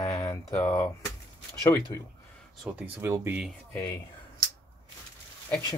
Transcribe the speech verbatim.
and uh, show it to you. So this will be a action